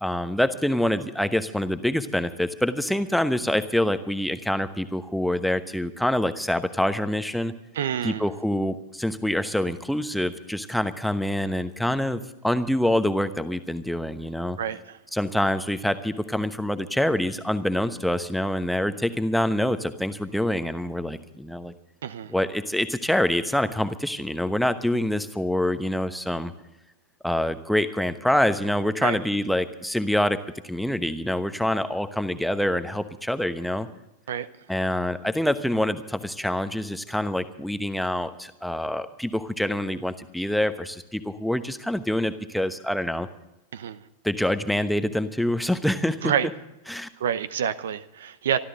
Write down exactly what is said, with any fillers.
Um, that's been one of the, I guess, one of the biggest benefits. But at the same time, there's I feel like we encounter people who are there to kind of like sabotage our mission. Mm, People who, since we are so inclusive, just kind of come in and kind of undo all the work that we've been doing. You know, right. sometimes we've had people come in from other charities, unbeknownst to us, you know, and they're taking down notes of things we're doing, and we're like, you know, like Hmm. what it's it's a charity, it's not a competition. You know, we're not doing this for you know some uh, great grand prize. You know, we're trying to Right. be like symbiotic with the community. You know, we're trying to all come together and help each other. You know, Right. and I think that's been one of the toughest challenges is kind of like weeding out uh, people who genuinely want to be there versus people who are just kind of doing it because I don't know Hmm. the judge mandated them to or something. Right. Right. Exactly. Yeah.